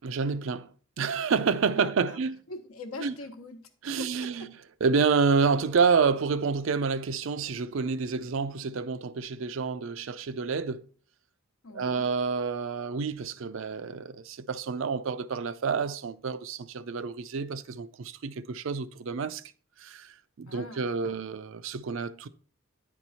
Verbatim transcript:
J'en ai plein. Et ben, je t'écoute. Et bien, en tout cas, heu, pour répondre quand même à la question, si je connais des exemples où ces tabous ont empêché des gens de chercher de l'aide, Ouais. heu, oui, parce que, bah, ces personnes-là ont peur de perdre la face, ont peur de se sentir dévalorisées parce qu'elles ont construit quelque chose autour d'un masque. Donc Ah d'accord. heu, ce qu'on a toutes